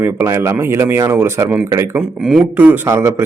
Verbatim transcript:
இப்பெல்லாம் இல்லாமல் இளமையான ஒரு சருமம் கிடைக்கும். மூட்டு சார்ந்த